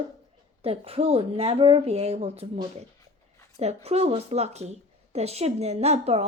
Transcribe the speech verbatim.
The crew would never be able to move it. The crew was lucky. The ship did not burn